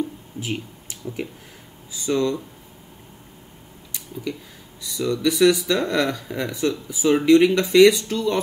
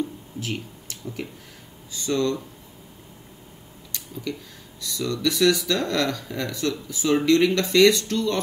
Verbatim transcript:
G. Okay, so okay so this is the uh, uh, so so during the phase two of